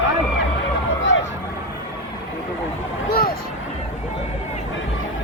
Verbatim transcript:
Push.